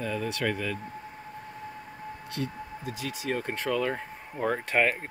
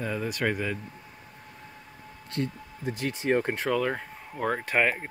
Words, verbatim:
Uh, that's right, the G the G T O controller, or